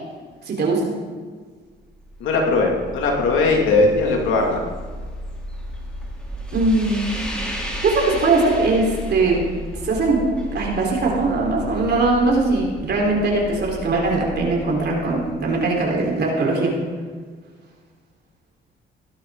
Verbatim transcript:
si te gusta. No la probé, no la probé y debería de probarla. Mm, ¿qué sabes cuáles? Este, se hacen, ay, vasijas, ¿no? Nada más. No, no, no sé si realmente haya tesoros que valgan la pena encontrar con la mecánica de la arqueología.